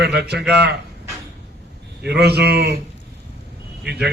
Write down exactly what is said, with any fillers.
లక్ష్యంగా ఈరోజు ఈ జగన్